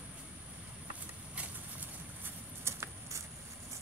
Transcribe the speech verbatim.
(no speech)